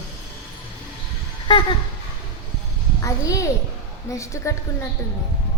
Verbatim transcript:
అది నెక్స్ట్ కట్టుకున్నట్టుంది.